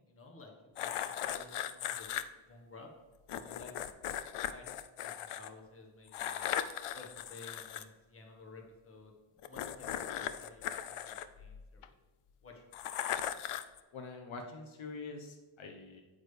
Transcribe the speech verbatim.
you know, like won't rub. Like, like how it says maybe let's say in another episode. What's the in series? Watch. When I'm watching series, I